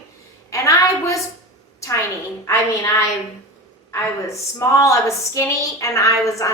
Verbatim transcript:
And I was tiny. I mean, I, I was small, I was skinny, and I was